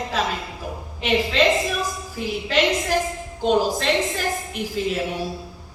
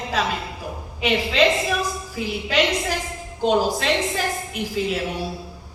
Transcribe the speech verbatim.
Testamento: Efesios, Filipenses, Colosenses y Filemón.